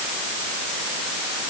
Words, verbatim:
(no speech)